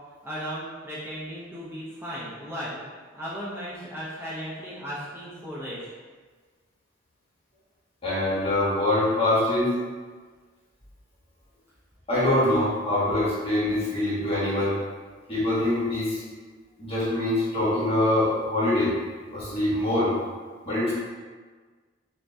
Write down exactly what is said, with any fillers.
around pretending to be fine, while our minds are silently asking for rest. And uh, world past is, I don't know how to explain this feeling to anyone. People think peace just means talking a holiday or sleep more, but it's